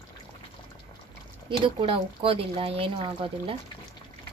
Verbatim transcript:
ಇದು ಕೂಡ ಉಕ್ಕೋದಿಲ್ಲ, ಏನೂ ಆಗೋದಿಲ್ಲ.